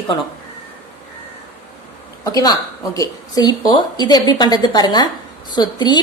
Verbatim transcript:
ஓகேவா? Okay. So இப்போ இது எப்படி பண்றது பாருங்க. So three